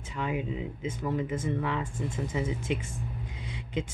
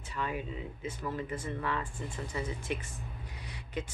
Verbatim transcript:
tired, and this moment doesn't last, and sometimes it takes gets